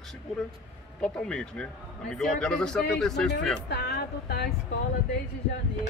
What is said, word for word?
segura totalmente, né? A melhor delas é setenta e seis por cento. No meu estado tá a escola desde janeiro.